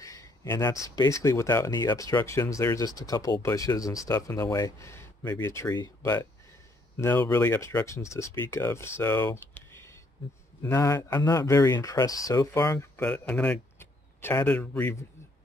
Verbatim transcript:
And that's basically without any obstructions. There's just a couple bushes and stuff in the way, maybe a tree, but no really obstructions to speak of. So not I'm not very impressed so far, but I'm gonna try to re